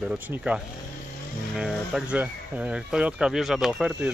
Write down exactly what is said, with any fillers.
rocznika. Także Toyotka wjeżdża do oferty.